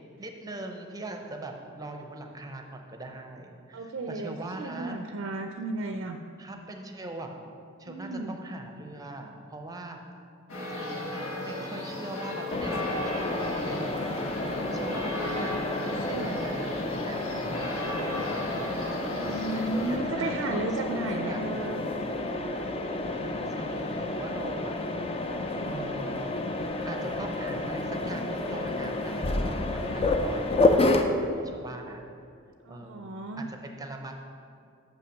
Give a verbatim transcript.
นิดนึงพี่อาจจะแบบรออยู่บนหลังคาก่อนก็ได้โอเคแต่เชลว่านะขึ้นไปบนหลังคาทำยังไงอ่ะถ้าเป็นเชลอ่ะเชลอืน่าจะต้องมหาเรือเพราะว่าคือไม่ค่อยเชื่อว่าเราจะขึ้นไปได้เชลว่าต้องหาเรือแหละอืมจะไปหาเรือจากไหนอ่ะเชลรู้สึกว่าเราอะเอออาจจะต้องหาอะไรสักอย่างที่ลอยน้ำได้ให้มันลอยขึ้นมาได้เชลว่านะเออ๋อออาจจะเป็นกะละมัง